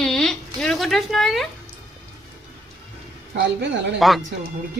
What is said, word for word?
నేను కొట్టేసిన కాలిపోయింది అలానే